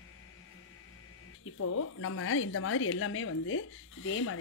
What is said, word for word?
இப்போது நம்ம இந்த மாதிரி எல்லாமே வந்து இதே மாதிரி